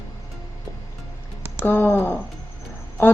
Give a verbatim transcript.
ก็